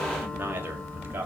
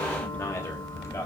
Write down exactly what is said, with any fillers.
Neither.